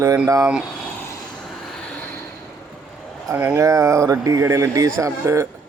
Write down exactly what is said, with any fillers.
வேண்டாம். அங்கங்கே ஒரு டீ கடையில் டீ சாப்பிட்டு